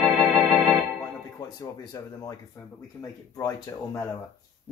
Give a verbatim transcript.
Might not be quite so obvious over the microphone, but we can make it brighter or mellower.